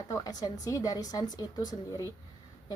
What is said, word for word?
atau esensi dari sains itu sendiri.